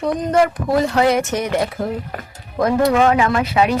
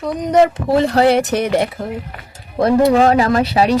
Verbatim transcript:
সুন্দর ফুল হয়েছে দেখো বন্ধুগণ, আমার শাড়ি